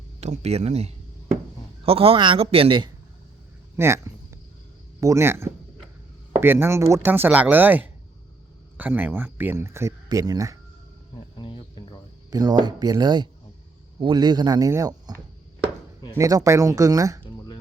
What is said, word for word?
ต้องเปลี่ยนนะนี่เขาเขาอ่างก็เปลี่ยนดิเนี่ยบูทเนี่ยเปลี่ยนทั้งบูททั้งสลักเลยคันไหนวะเปลี่ยนเคยเปลี่ยนอยู่นะเนี่ยอันนี้ก็เป็นรอยเป็นรอยเปลี่ยนเลยอู้ลื้อขนาดนี้แล้วนี่ต้องไปลงกึ่งนะ